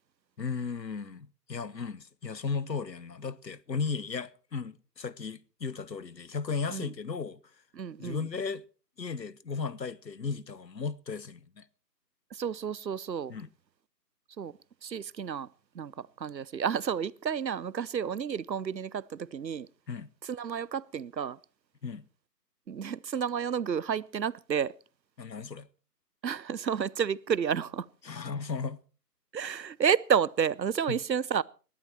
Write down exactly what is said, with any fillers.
うーん。いや、うん。いや、その通りやんな。だって、おにぎり、いや、うん。さっき言った通りで、ひゃくえん安いうん。けど、うんう自分ん。で家でご飯炊いて握った方がもっと安いもんね。そうそうそうそう。うん。そうし好きななんか感じだし、あ、そう一回な昔おにぎりコンビニで買った時にうん。ツナマヨ買ってんか。うん。でツナマヨの具入ってなくて、あ、なんそれ。そうめっちゃびっくりやろ。えって思って私も一瞬さ、